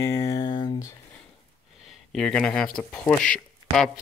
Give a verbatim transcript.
And you're going to have to push up